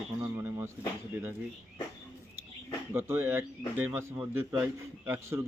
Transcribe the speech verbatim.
কখনো মানে মাছ কেটে দিয়ে থাকি। গত এক দেড় মাসের মধ্যে প্রায় একশোর